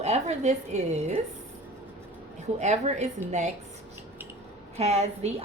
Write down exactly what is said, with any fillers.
Whoever this is, whoever is next has the